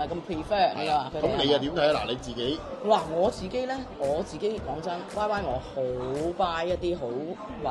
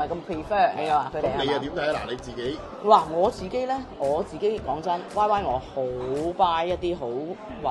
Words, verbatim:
咁 prefer 你話佢哋係嘛？你又點睇嗱？你自己嗱，我自己咧，我自己講真 ，Y Y 我好 buy 一啲好。